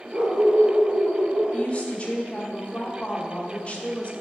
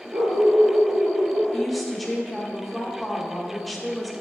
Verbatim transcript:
He used to drink out of a flat bottle on which there was